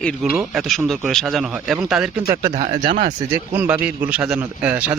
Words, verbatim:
ইটগুলো এত সুন্দর করে সাজানো হয় এবং তাদের কিন্তু একটা জানা আছে যে কোনভাবে ইটগুলো সাজানো